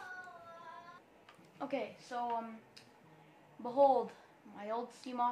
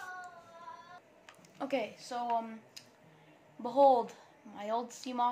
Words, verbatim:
Okay, so um, behold, my old C M O S